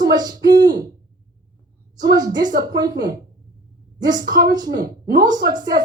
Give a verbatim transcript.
so much pain, so much disappointment, discouragement, no success.